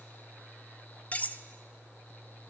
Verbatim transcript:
(no speech)